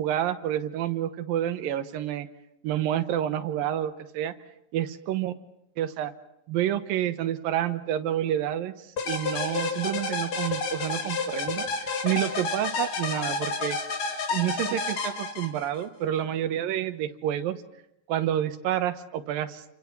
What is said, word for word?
jugadas, porque sí tengo amigos que juegan y a veces me, me muestran una jugada o lo que sea, y es como, o sea, veo que están disparando, te dando habilidades y no, simplemente no, o sea, no comprendo ni lo que pasa ni nada, porque no sé si es que está acostumbrado, pero la mayoría de, de juegos, cuando disparas o pegas